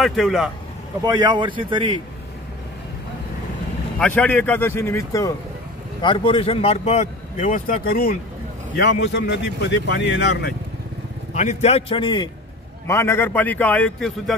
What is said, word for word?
ठेवला बाबा या वर्षी तरी आषाढी एकादशी निमित्त कॉर्पोरेशन मार्फत व्यवस्था करून या मोसम नदीमध्ये पाणी येणार नाही आणि त्याच क्षणी महानगरपालिका आयुक्त सुद्धा